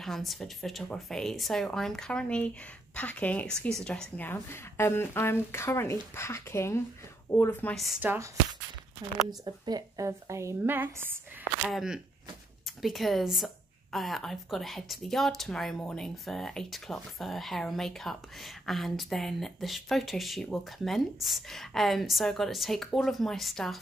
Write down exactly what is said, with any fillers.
Hansford Photography. So I'm currently packing, excuse the dressing gown, um, I'm currently packing all of my stuff. My room's a bit of a mess um, because uh, I've got to head to the yard tomorrow morning for eight o'clock for hair and makeup, and then the photo shoot will commence. Um, so I've got to take all of my stuff